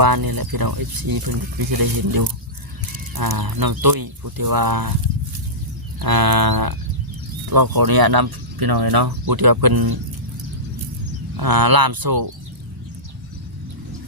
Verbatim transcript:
บ้านนี่แหละพี่น้อง เอฟ ซี เพิ่นก็สิได้เห็นอยู่อ่าน้องตุ้ยผู้ที่ว่าอ่าเราขออนุญาตนำพี่น้องเลยเนาะผู้ที่ว่าเพิ่นอ่าล่ามโซ่